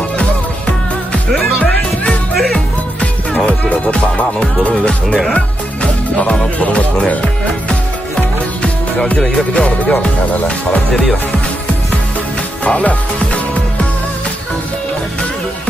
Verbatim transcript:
哦，对了，他长大能活动一个成年人，长大能活动个成年人。掉进来一个，别掉了，别掉了，来来来，好了，接力了，好嘞。